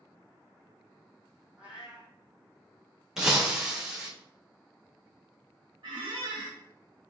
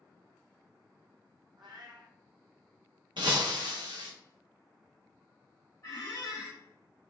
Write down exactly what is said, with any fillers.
(no speech)